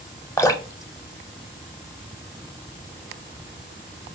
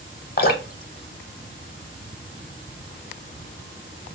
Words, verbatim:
(no speech)